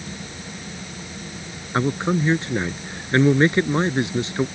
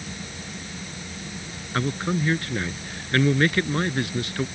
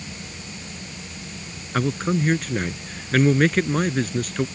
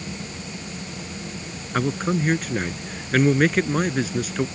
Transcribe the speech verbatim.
I will come here tonight, and will make it my business to